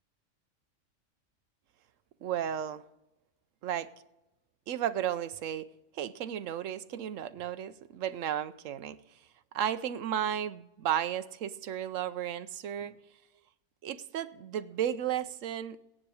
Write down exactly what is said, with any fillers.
Well, like, if I could only say, hey, can you notice? Can you not notice? But no, I'm kidding. I think my biased history lover answer, it's that the big lesson